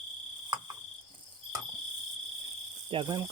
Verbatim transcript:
จากนั้น